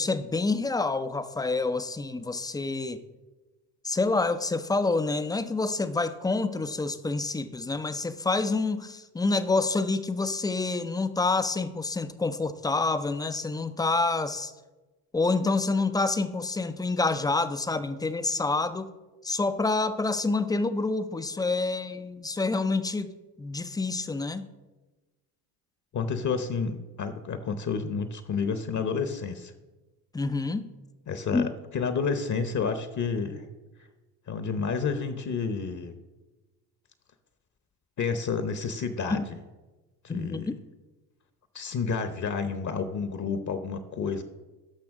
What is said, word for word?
Isso é bem real, Rafael. Assim, você, sei lá, é o que você falou, né? Não é que você vai contra os seus princípios, né? Mas você faz um, um negócio ali que você não tá cem por cento confortável, né? Você não tá, ou então você não tá cem por cento engajado, sabe? Interessado, só para para se manter no grupo. Isso é, isso é realmente difícil, né? Aconteceu assim, a- aconteceu muito comigo assim na adolescência. Uhum. Essa, porque na adolescência eu acho que é onde mais a gente tem essa necessidade de, Uhum. de se engajar em um- algum grupo, alguma coisa.